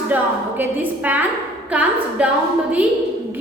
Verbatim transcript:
down. Okay, this pan comes down to the